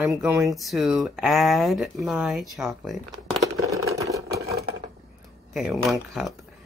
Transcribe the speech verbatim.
I'm going to add my chocolate. Okay, one cup.